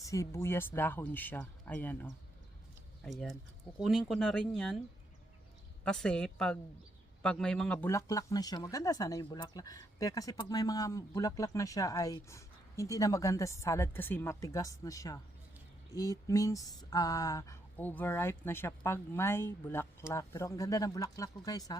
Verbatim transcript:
Sibuyas dahon siya. Ayan oh. Ayan. Kukunin ko na rin yan. Kasi pag pag may mga bulaklak na siya, maganda sana yung bulaklak. Pero kasi pag may mga bulaklak na siya ay hindi na maganda sa salad kasi matigas na siya. It means uh, overripe na siya pag may bulaklak. Pero ang ganda ng bulaklak ko guys ha.